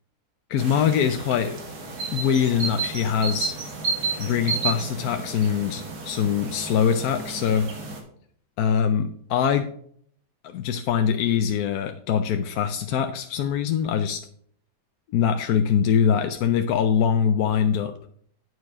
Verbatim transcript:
Because Margit is quite weird in that she has really fast attacks and some slow attacks. So um, I just find it easier dodging fast attacks for some reason. I just naturally can do that. It's when they've got a long wind up